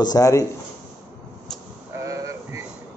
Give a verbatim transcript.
Sari